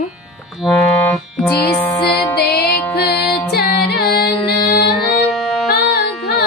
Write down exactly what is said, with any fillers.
जिस देख चरण